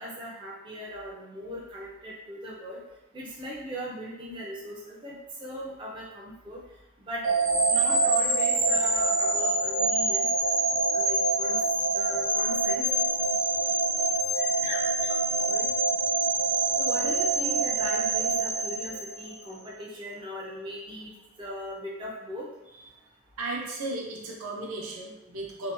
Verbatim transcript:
us a happier or more connected to the world. It's like we are building a resources that serve our comfort, but not always uh, our convenience, uh, like cons- uh, conscience. Sorry. So, what do you think that drive this uh, curiosity, competition, or maybe it's a bit of both? I'd say it's a combination with